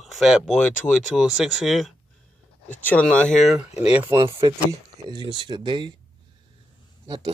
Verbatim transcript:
Fat Boy two eight two oh six here. Just chilling out here in the F one fifty. As you can see today. Got the